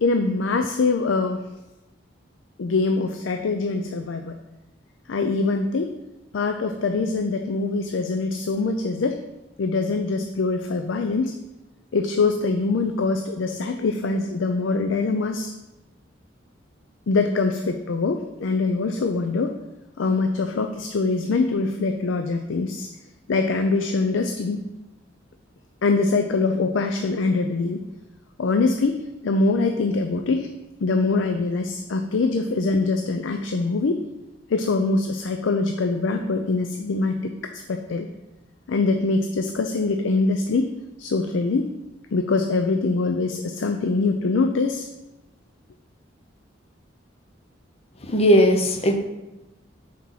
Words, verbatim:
in a massive uh, game of strategy and survival. I even think part of the reason that movies resonate so much is that it doesn't just glorify violence, it shows the human cost, the sacrifice, the moral dilemmas that comes with power. And I also wonder how much of Rocky story is meant to reflect larger themes like ambition, destiny, and the cycle of passion and rebellion. Honestly, the more I think about it, the more I realize a K G F isn't just an action movie, it's almost a psychological wrapper in a cinematic spectacle. And that makes discussing it endlessly so thrilling because everything always is something new to notice. Yes,